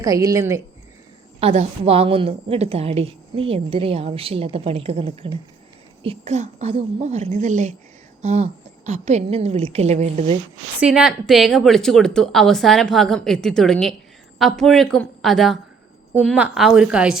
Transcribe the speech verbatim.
കയ്യിൽ നിന്ന്. അതാ വാങ്ങുന്നു, ഇങ്ങോട്ട് താടി, നീ എന്തിനാ ആവശ്യമില്ലാത്ത പണിക്കൊക്കെ നിൽക്കണ്? ഇക്ക അത് ഉമ്മ പറഞ്ഞതല്ലേ. ആ അപ്പം എന്നെ ഒന്ന് വിളിക്കല്ലേ വേണ്ടത്. സിനാൻ തേങ്ങ പൊളിച്ചു കൊടുത്തു. അവസാന ഭാഗം എത്തിത്തുടങ്ങി. അപ്പോഴേക്കും അതാ ഉമ്മ ആ ഒരു കാഴ്ച